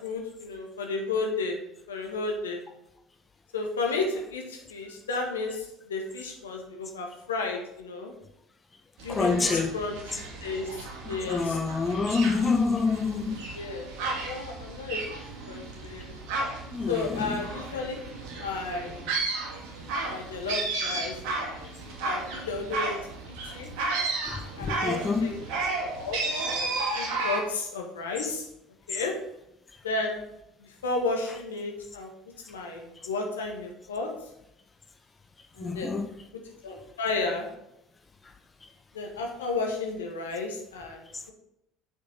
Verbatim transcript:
food to for the whole day, for the whole day. So for me to eat fish, that means the fish must be over fried, you know, giving it this Crunchy. crunchy taste. Yes, Mm. yes. Some some some when they cook it crunchy. So I usually keep my my jollof rice at the way to eat it. I just Mhm. take two pots of rice, okay? Then before washing it, I'll put my water in the pot and then Mhm. put it on fire. Then after washing the rice, I